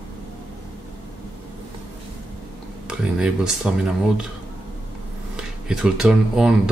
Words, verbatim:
Okay, enable stamina mode. It will turn on